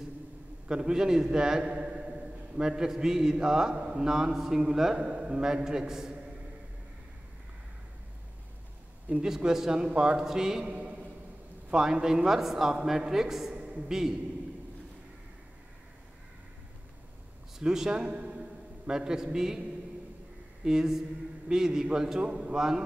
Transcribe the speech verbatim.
conclusion is that matrix B is a non-singular matrix. In this question, part three, find the inverse of matrix B. Solution: matrix B is B is equal to one